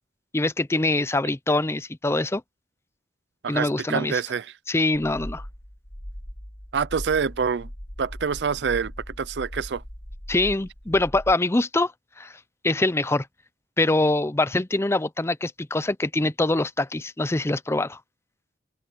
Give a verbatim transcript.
y ves que tiene sabritones y todo eso, y no Ajá, me es gustan a mí. picante es- ese. Sí, no, no, no. Ah, entonces, por, a ti te gustaba el paquetazo de queso. Sí, bueno, pa- a mi gusto es el mejor, pero Barcel tiene una botana que es picosa que tiene todos los taquis. No sé si la has probado.